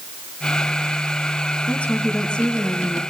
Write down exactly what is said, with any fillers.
Let's hope you don't see me anymore.